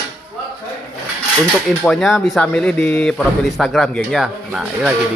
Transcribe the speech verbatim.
Untuk infonya bisa milih di profil Instagram, geng ya. Nah, ini lagi di